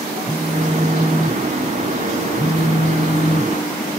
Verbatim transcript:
(no speech)